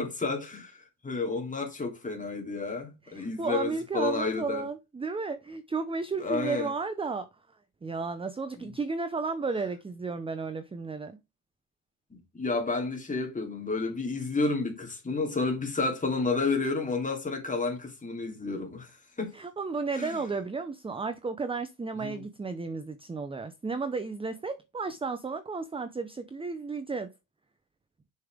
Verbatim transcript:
Sen onlar çok fenaydı ya. Hani Bu izlemesi falan Amerikanlı ayrı da. falan, değil mi? Çok meşhur filmleri Aynen. var da. Ya nasıl olacak? İki güne falan bölerek izliyorum ben öyle filmleri. Ya ben de şey yapıyordum. Böyle bir izliyorum bir kısmını. Sonra bir saat falan ara veriyorum. Ondan sonra kalan kısmını izliyorum. Ama bu neden oluyor biliyor musun? Artık o kadar sinemaya gitmediğimiz için oluyor. Sinemada izlesek baştan sona konsantre bir şekilde izleyeceğiz.